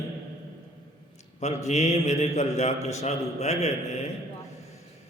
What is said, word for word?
ਪਰ ਜੇ ਮੇਰੇ ਘਰ ਜਾ ਕੇ ਸਾਧੂ ਬਹਿ ਗਏ ਨੇ